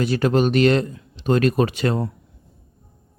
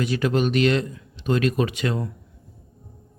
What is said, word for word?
Vegetable দিয়ে তৈরি করছে ও।